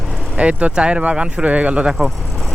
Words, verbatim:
এই তো চায়ের বাগান শুরু হয়ে গেল দেখো।